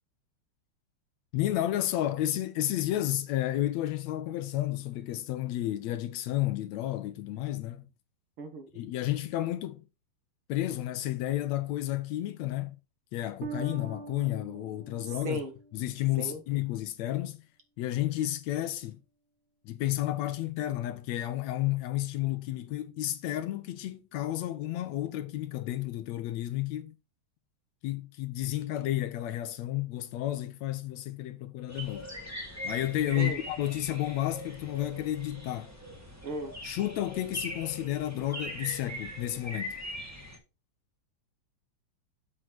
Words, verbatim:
Nina, olha só, esse- esses dias é, eu e tu a gente estava conversando sobre questão de, de adicção, de droga e tudo mais, né? Uhum, E, e a gente fica muito preso nessa ideia da coisa química, né? Que é a cocaína, a maconha ou outras drogas, sim, os estímulos sim. químicos externos, e a gente esquece de pensar na parte interna, né? Porque é um, é um, é um estímulo químico externo que te causa alguma outra química dentro do teu organismo e que, que, que desencadeia aquela reação gostosa e que faz você querer procurar de novo. Aí eu tenho, eu tenho uma Hum, notícia bombástica que tu não vai acreditar. hum. Chuta o que que se considera a droga do século nesse momento.